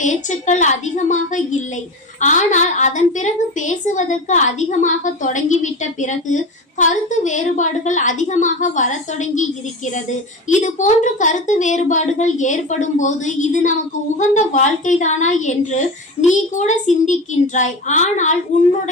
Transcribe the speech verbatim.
பேச்சுக்கள் அதிகமாக இல்லை. ஆனால் அதன் பிறகு பேசுவதற்கு அதிகமாக தொடங்கிவிட்ட பிறகு கருத்து வேறுபாடுகள் அதிகமாக வர தொடங்கி இருக்கிறது. இது போன்ற கருத்து வேறுபாடுகள் ஏற்படும் போது இது நமக்கு உகந்த வாழ்க்கைதானா என்று நீ கூட சிந்திக்கின்றாய். ஆனால் உன்னுடைய